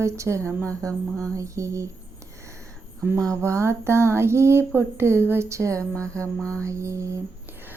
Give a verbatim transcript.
மகமாயி அம்மாவா தாயே பொட்டு வச்ச மகமாயி